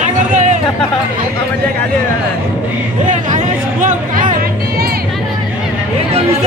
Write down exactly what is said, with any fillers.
म्हणजे